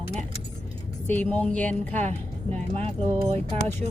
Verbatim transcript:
เนี่ยสี่โมงเย็นค่ะเหนื่อยมากเลยเก้าชั่ว